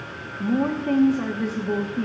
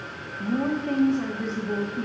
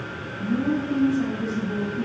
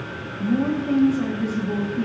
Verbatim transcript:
More things are visible